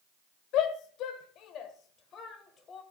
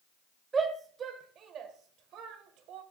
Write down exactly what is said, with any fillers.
Mister Penis, turn to